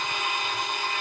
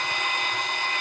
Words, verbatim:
(no speech)